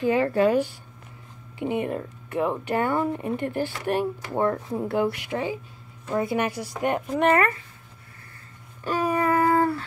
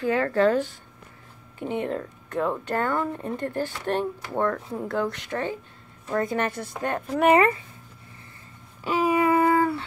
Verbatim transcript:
there it goes. You can either go down into this thing, or it can go straight, or you can access that from there. And